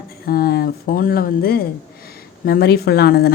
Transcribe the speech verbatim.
ஃபோனில் வந்து மெமரி ஃபுல்லானதுனால